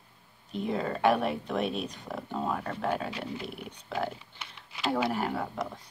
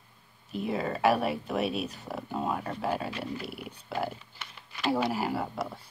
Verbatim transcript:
here. I like the way these float in the water better than these, but I go and hang up both.